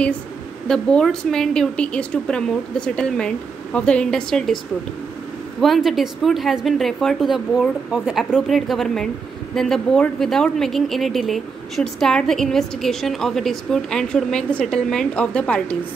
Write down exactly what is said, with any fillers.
is the board's main duty is to promote the settlement of the industrial dispute. Once the dispute has been referred to the board of the appropriate government, then the board, without making any delay, should start the investigation of the dispute and should make the settlement of the parties.